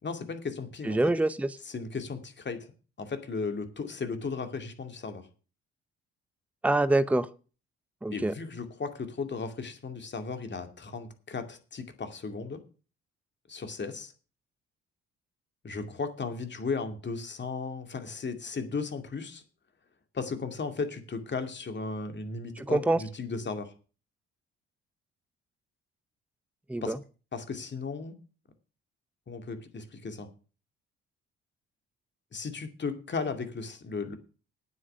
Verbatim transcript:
Non, c'est pas une question de ping, J'ai en jamais fait, joué à C S. c'est une question de tick rate. En fait, le le taux c'est le taux de rafraîchissement du serveur. Ah d'accord, Et OK. vu que je crois que le taux de rafraîchissement du serveur, il est à trente-quatre ticks par seconde sur C S je crois que tu as envie de jouer en deux cents, enfin, c'est c'est deux cents plus, parce que comme ça, en fait, tu te cales sur, heu, une limite Tu haute du compenses? tick de serveur. Eh Parce ben. parce que sinon, comment on peut épli expliquer ça? Si tu te cales avec le s le le